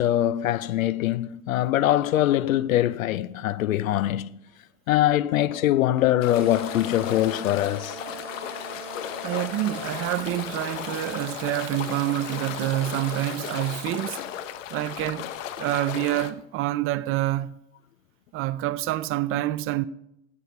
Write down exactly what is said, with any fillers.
Uh, fascinating, uh, but also a little terrifying, uh, to be honest. Uh, it makes you wonder uh, what future holds for us. I agree. I have been trying to uh, stay up informed that uh, sometimes I feels like an, uh, we are on that uh, uh, cup some sometimes and